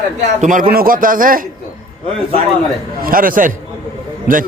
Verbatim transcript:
তোমার কোনো কথা আছে সাড়ে চার যাই